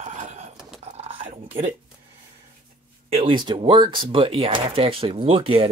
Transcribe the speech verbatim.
I don't get it. At least it works, but yeah, I have to actually look at it.